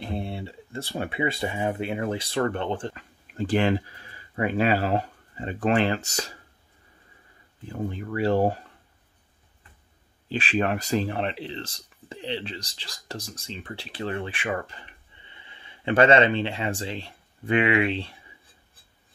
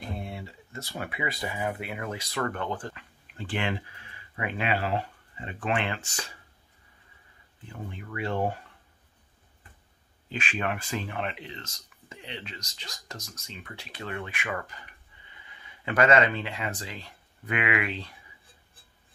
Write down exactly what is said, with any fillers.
And this one appears to have the interlaced sword belt with it. Again, right now, at a glance, the only real issue I'm seeing on it is the edges. Just doesn't seem particularly sharp. And by that I mean it has a very